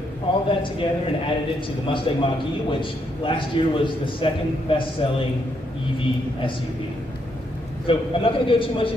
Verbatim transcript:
All that together and added it to the Mustang Mach-E, which last year was the second best-selling E V S U V. So I'm not going to go too much